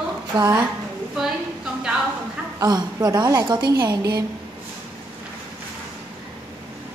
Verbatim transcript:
Và ngủ với con chó ở phòng khách. Ờ, rồi đó là có tiếng Hàn đi em.